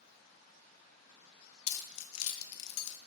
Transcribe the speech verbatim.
(no speech)